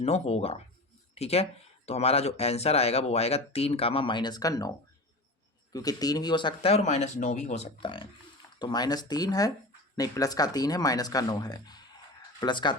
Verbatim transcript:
नौ होगा। ठीक है, तो हमारा जो आंसर आएगा वो आएगा तीन कामा माइनस का नौ, क्योंकि तीन भी हो सकता है और माइनस नौ भी हो सकता है। तो माइनस तीन है, नहीं प्लस का तीन है, माइनस का नौ है, प्लस का